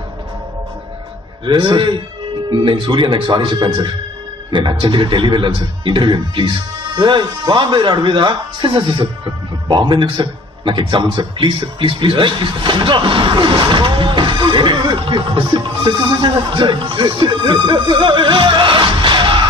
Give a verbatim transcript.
నేను సూర్య నాకు సారీ చెప్పాను సార్. నేను అర్జెంట్గా ఢిల్లీ వెళ్ళాలి సార్, ఇంటర్వ్యూ ప్లీజ్. బాంబే రాడు మీద సార్ సార్ సార్ బాంబే ఎందుకు సార్, నాకు ఎగ్జామ్ ఉంది sir, please sir please please please.